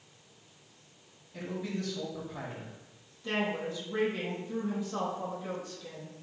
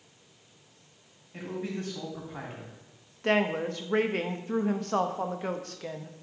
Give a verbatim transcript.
It will be the sole proprietor. Danglars, raving, threw himself on the goatskin.